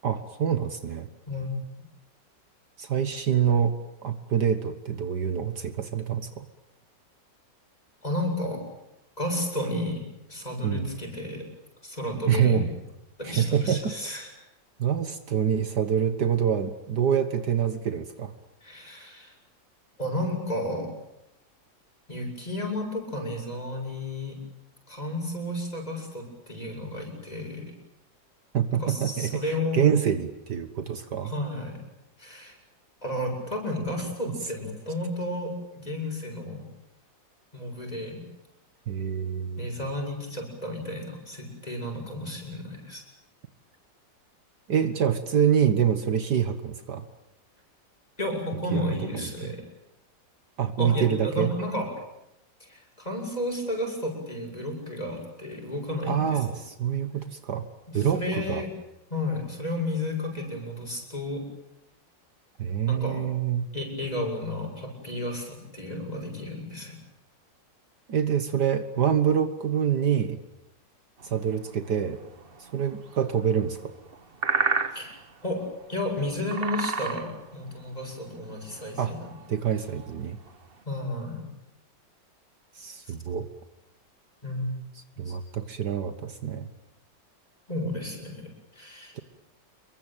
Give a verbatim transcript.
あ、そうなんですね。うん。最新のアップデートってどういうのが追加されたんですか？あ、なんか、ガストにサドルつうん。けて空飛べるようになったりしたらしいです。ガストにサドルってことはどうやって手なずけるんですか？あ、なんか、雪山とか根沢に乾燥したガストっていうのがいて、なんかそれ現世を、にっていうことですか？はい。あ、多分ガストってもともと現世のモブで、えー、ネザーに来ちゃったみたいな設定なのかもしれないです。え、じゃあ普通に、でもそれ火吐くんですか？いや、吐か雪山ないですとか見て。ね。あ、浮あ、いや、いてるだけ？だからなんか、乾燥したガストっていうブロックがあって動かないんでああー、すよ。そういうことですか。ブそロックが。れ、はい、それを水かけて戻すと、えなんか、え、笑顔なハッピーガストっていうのができるんですよ。え、で、それ、ワンブロック分にサドルつけて、それが飛べるんですか？あ、いや、水で戻したら元のガストと同じサイズになる。あ、でかいサイズに。はすごい。い。うん。それ全く知らなかったですね。そうですね。